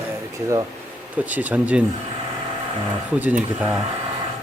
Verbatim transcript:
네, 이렇게 해서 토치 전진, 어, 후진 이렇게 다